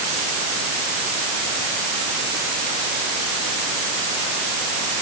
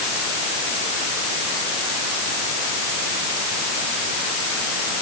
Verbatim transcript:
(no speech)